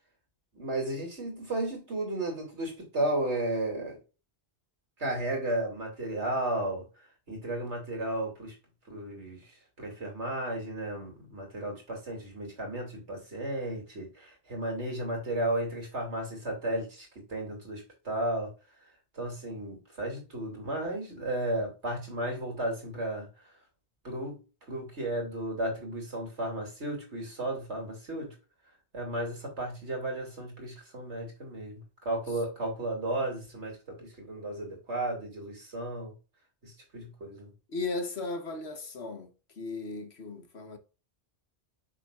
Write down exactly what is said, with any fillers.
Mas a gente faz de tudo, né, dentro do hospital. É, carrega material, entrega material para a enfermagem, né? Material dos pacientes, os medicamentos do paciente, remaneja material entre as farmácias satélites que tem dentro do hospital. Então, assim, faz de tudo. Mas é, a parte mais voltada assim, para pro, pro que é do, da atribuição do farmacêutico e só do farmacêutico, é mais essa parte de avaliação de prescrição médica mesmo. Calcula, calcula a dose, se o médico está prescrevendo dose adequada, diluição, esse tipo de coisa. E essa avaliação que, que o farmacêutico